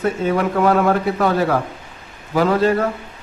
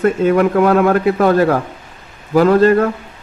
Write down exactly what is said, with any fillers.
से ए वन का मान हमारा कितना हो जाएगा, वन हो जाएगा।